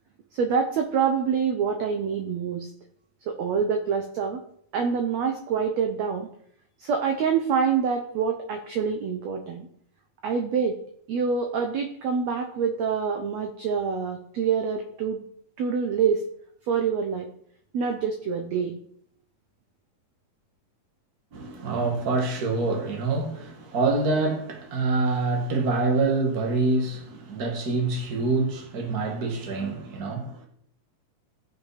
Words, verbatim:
So that's a probably what I need most. So all the cluster and the noise quieted down so I can find that what actually important. I bet you uh, did come back with a much uh, clearer to to do list for your life, not just your day. Oh, for sure, you know, all that uh, trivial worries that seems huge, it might be strange, you know.